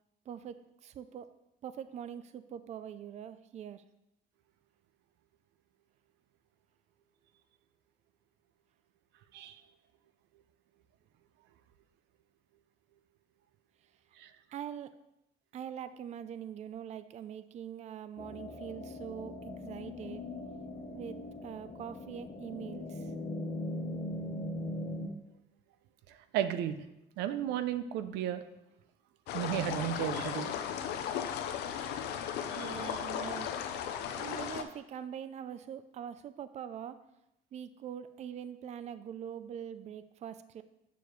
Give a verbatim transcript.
Perfect super perfect morning superpower you're here. I'll I like imagining, you know, like uh, making a morning feel so excited with uh, coffee and emails. Agreed. I mean, morning could be a mini adventure already. And maybe if we combine our su- our superpower, we could even plan a global breakfast club.